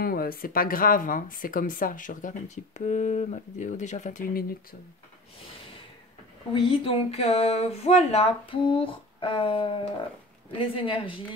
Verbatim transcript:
Euh, c'est pas grave, hein, c'est comme ça. Je regarde un petit peu ma vidéo, déjà vingt et une minutes. Oui, donc euh, voilà pour euh, les énergies.